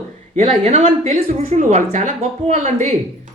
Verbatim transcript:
ఇలా వినమని తెలిసి ఋషులు వాళ్ళు చాలా గొప్ప వాళ్ళండి.